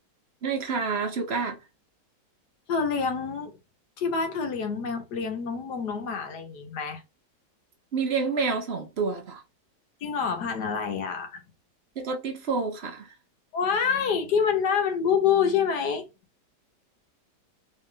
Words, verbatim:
ไงครับชูก้าเธอเลี้ยงที่บ้านเธอเลี้ยงแมวเลี้ยงน้องมงน้องหมาอะไรอย่างงี้ไหมมีเลี้ยงแมวสองตัวจ้ะจริงเหรอพันธุ์อะไรอ่ะสกอตติชโฟลด์ค่ะว้ายที่มันหน้ามันบูบูใช่ไหม